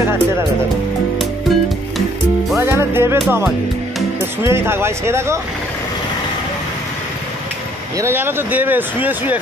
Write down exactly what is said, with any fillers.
খাচ্ছে দেখো দেখো ওরা জানে দেবে তো আমাকে, শুয়েই থাক ভাই, সে দেখো এরা জানে তো দেবে, শুয়ে শুয়ে